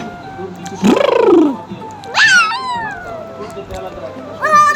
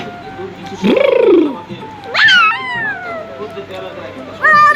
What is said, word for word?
(no speech)